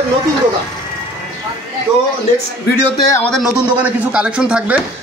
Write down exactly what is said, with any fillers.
নতুন দোকান। তো নেক্সট ভিডিওতে আমাদের নতুন দোকানে কিছু কালেকশন থাকবে,